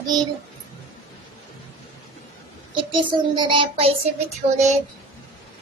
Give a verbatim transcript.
bill किती सुंदर आहे, पैसे भी ठेवले